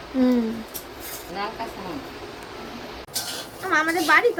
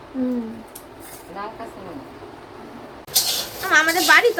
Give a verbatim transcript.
আমাদের বাড়ি তো